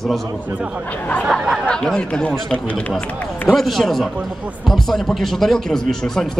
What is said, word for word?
Зразу виходить. Я навіть не думав, що так вийде класно. Давайте ще разок. Там Саня поки що тарілки розвішує. Саня,